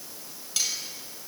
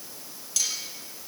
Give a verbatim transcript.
(no speech)